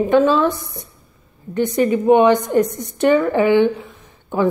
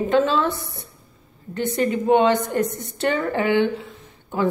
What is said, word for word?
Montanos decided was a sister L